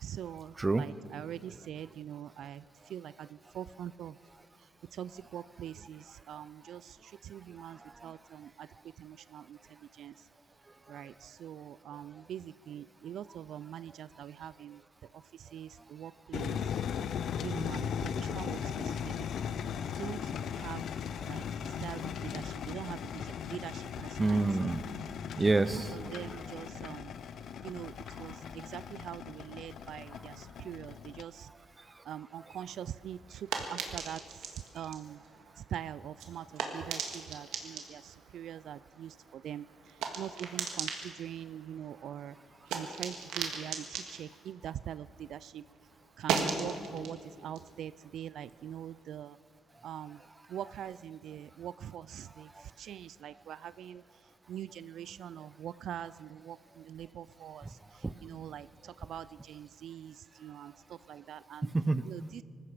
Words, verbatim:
So, True. like I already said, you know, I feel like at the forefront of the toxic workplaces, um, just treating humans without um, adequate emotional intelligence, right? So, um, basically, a lot of um, managers that we have in the offices, the workplaces, you know, and professional workspaces, don't have like style of leadership. They don't have leadership leadership personality. Most Yes. of them just um you know it was exactly how they were led by their superiors. They just um unconsciously took after that um style or format of leadership that you know their superiors had used for them, not even considering you know or you know trying to do a reality check if that style of leadership can work for what is out there today. Like you know the um workers in the workforce, they've changed. Like we're having new generation of workers in the work in the labor force, you know like talk about the Gen Z's, you know and stuff like that. And you know this